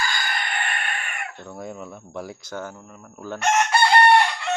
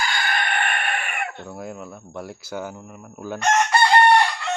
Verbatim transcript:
Pero ngayon wala, balik sa ano naman, ulan.